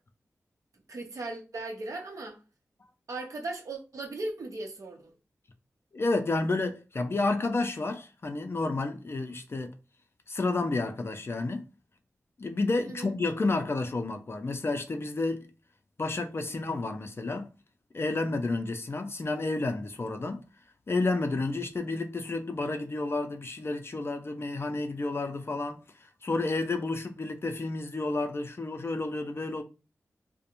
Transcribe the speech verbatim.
kriterler girer ama arkadaş olabilir mi diye sordum. Evet, yani böyle ya bir arkadaş var. Hani normal e, işte sıradan bir arkadaş yani. E, Bir Hı de hı. çok yakın arkadaş olmak var. Mesela işte bizde Başak ve Sinan var mesela. Evlenmeden önce Sinan. Sinan evlendi sonradan. Evlenmeden önce işte birlikte sürekli bara gidiyorlardı, bir şeyler içiyorlardı, meyhaneye gidiyorlardı falan. Sonra evde buluşup birlikte film izliyorlardı. Şu şöyle oluyordu, böyle